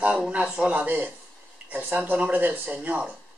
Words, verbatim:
una sola vez el santo nombre del Señor,